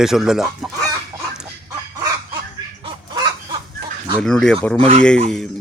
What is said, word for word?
சொல்லலாம். இதனுடைய பெறுமதியை